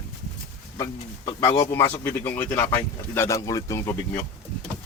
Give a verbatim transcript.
Pag, pag bago pumasok, bibig kong ulit tinapay at idadaan ulit yung tubig nyo.